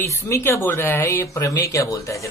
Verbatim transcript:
इसमें क्या बोल रहा है, ये प्रमेय क्या बोलता है?